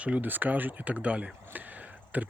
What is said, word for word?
що люди скажуть і так далі.